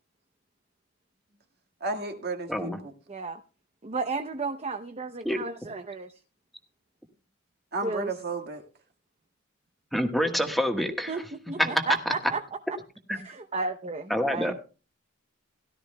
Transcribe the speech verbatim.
I hate British oh. people. Yeah. But Andrew don't count. He doesn't yeah. count as British. I'm yes. Britophobic. Britophobic. I agree. I like I, that.